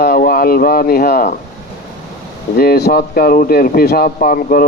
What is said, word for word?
ওয়া আলবানিহা, যে সৎকার উটের পেশাব পান করো